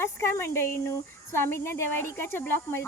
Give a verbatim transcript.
नमस्कार मंडळींनो, स्वामी ज्ञान देवाडिकाच्या ब्लॉगमध्ये